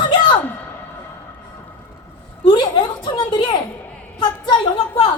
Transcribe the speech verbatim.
하면 우리 애국 청년들이 각자 영역과